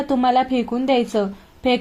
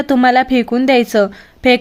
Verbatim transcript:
तुम्हाला फेकून द्यायचं. फेक